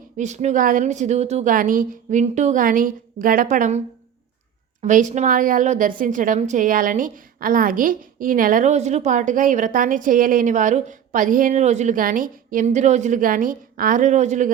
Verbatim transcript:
విష్ణుగాథలను చదువుతూ కానీ వింటూ కానీ గడపడం, వైష్ణవాలయాల్లో దర్శించడం చేయాలని, అలాగే ఈ నెల రోజుల పాటుగా ఈ వ్రతాన్ని చేయలేని వారు పదిహేను రోజులు కానీ ఎనిమిది రోజులు కానీ ఆరు రోజులు